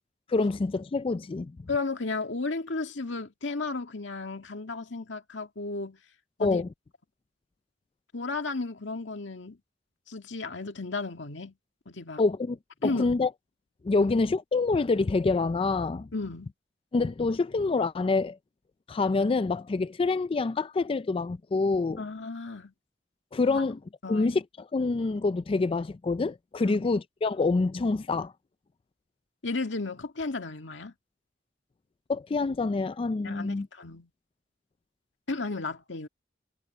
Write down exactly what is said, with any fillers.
그럼 진짜 최고지. 그러면 그냥 올 인클루시브 테마로 그냥 간다고 생각하고 어디 어. 돌아다니고 그런 거는 굳이 안 해도 된다는 거네. 어디 막 어, 근- 어, 근데 여기는 쇼핑몰들이 되게 많아. 음. 근데 또 쇼핑몰 안에 가면은 막 되게 트렌디한 카페들도 많고, 아. 그런 아. 음식 같은 것도 되게 맛있거든? 음. 그리고 중요한 거 엄청 싸. 예를 들면 커피 한 잔 얼마야? 커피 한 잔에 그냥 한, 아메리카노. 아니면 라떼.